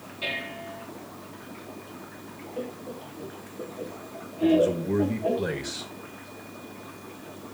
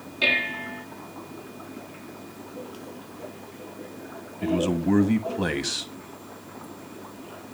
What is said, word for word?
It was a worthy place